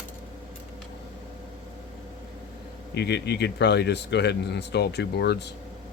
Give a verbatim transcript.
You could, you could probably just go ahead and install two boards.